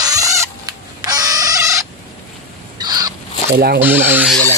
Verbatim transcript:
Kailangan ko muna kayong hiwalay.